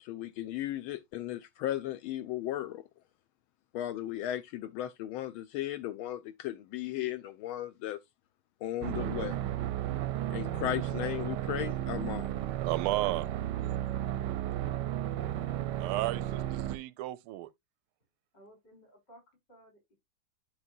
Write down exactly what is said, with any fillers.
so we can use it in this present evil world. Father, we ask you to bless the ones that's here, the ones that couldn't be here, and the ones that's on the way. In Christ's name we pray. Amen. Amen. All right, Sister C, go for it. I was in the Apocrypha,